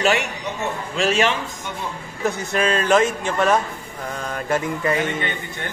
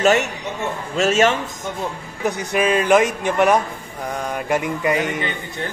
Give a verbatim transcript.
Lloyd Williams. Ito si Sir Lloyd nga pala. Uh, galing kay